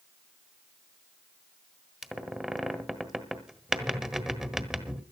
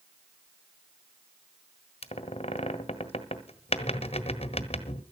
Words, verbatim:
(no speech)